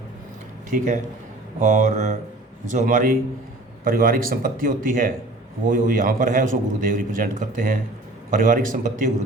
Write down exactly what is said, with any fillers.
ठीक है। और जो हमारी पारिवारिक संपत्ति होती है वो यहाँ पर है, उसको गुरुदेव रिप्रेजेंट करते हैं। पारिवारिक संपत्ति गुरु